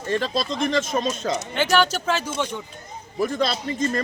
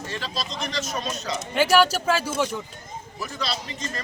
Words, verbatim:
এটা কতদিনের সমস্যা? এটা হচ্ছে প্রায় দু বছর। বলছি তো আপনি কি